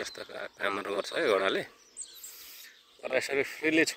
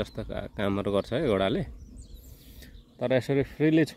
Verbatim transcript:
यस्ता कामहरू गर्छ है घोडाले तर यसरी फ्रीली